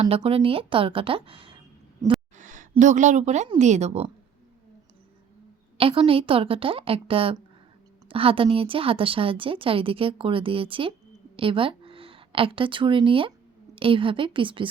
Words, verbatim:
ঠান্ডা করে নিয়ে তরকাটা ধোকলার উপরে দিয়ে দেবো। এখন এই তরকাটা একটা হাতা নিয়েছি, হাতার সাহায্যে চারিদিকে করে দিয়েছি। এবার একটা ছুরি নিয়ে এইভাবে পিস পিস